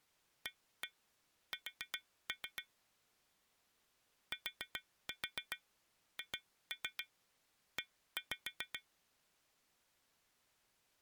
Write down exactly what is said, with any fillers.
(no speech)